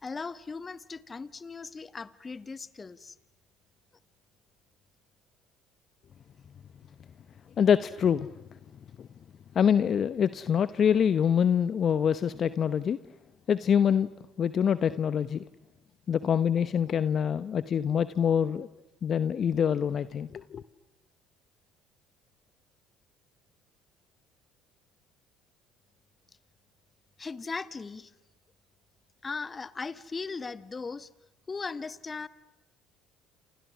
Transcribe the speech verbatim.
allow humans to continuously upgrade their skills. And that's true. I mean, i- it's not really human uh, versus technology. It's human with you know technology. The combination can uh, achieve much more than either alone, I think. Exactly. Uh, I feel that those who understand